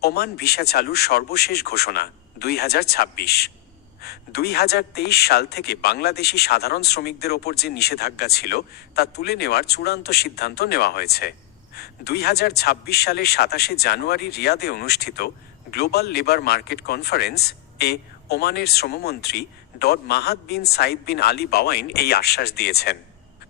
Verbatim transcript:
Oman visa চালুর সর্বশেষ ঘোষণা দুই হাজার ছাব্বিশ দুই হাজার তেইশ সাল থেকে বাংলাদেশি সাধারণ শ্রমিকদের ওপর যে নিষেধাজ্ঞা ছিল তা তুলে নেওয়ার চূড়ান্ত সিদ্ধান্ত নেওয়া হয়েছে। দুই হাজার ছাব্বিশ সালের সাতাশে জানুয়ারি রিয়াদে অনুষ্ঠিত গ্লোবাল লেবার মার্কেট কনফারেন্স এ ওমানের শ্রমমন্ত্রী ড মাহাদ বিন সাইদ বিন আলী বাওয়াইন এই আশ্বাস দিয়েছেন।